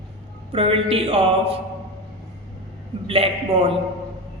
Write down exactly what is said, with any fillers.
Probability of black ball.